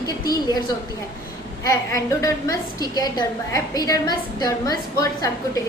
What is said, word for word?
के तीन लेयर्स होती हैं, एंडोडर्मस, ठीक है, एपिडर्मस, डर्मस और सबक्यूटेनियस।